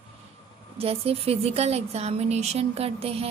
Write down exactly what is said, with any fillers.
जैसे physical examination करते हैं